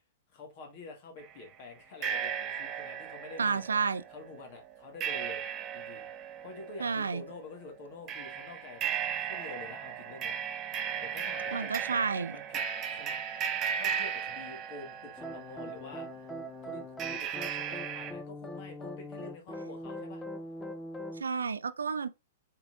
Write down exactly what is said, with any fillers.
เขาพร้อมที่จะเข้าไปเปลี่ยนแปลงอะไรบางอย่างในชีวิตคนนั้นที่เขาไม่ได้ อ่า มี ใช่ เขาผูกพันอ่ะเขาได้โดนเลยจริงๆเพราะยกตัวอย่า ใช่ งคือโตโน่มันก็รู้สึกว่าโตโน่คือเขานอกใจไม่เดียวเลยนะเอาจริงเรื่องเนี้ยแต่ถ้าถาม มั ว่าน ก็ใช่ มันผิดขนาดถ้าเทียบกับคดีโกงตึกสำนักงานหรือว่าธุรกิจที่เป็นข้าราชการมันก็คงไม่เพราะมันเป็นแค่เรื่องในครอบครัวเขาใช่ปะ ใช่อ้อก็ว่ามัน